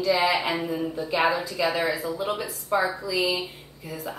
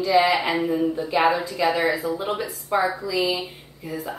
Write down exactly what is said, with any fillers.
it, and then the Gather Together is a little bit sparkly because